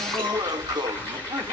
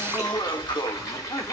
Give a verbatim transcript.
Welcome.